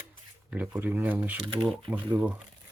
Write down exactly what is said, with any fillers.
для порівняння, щоб було можливо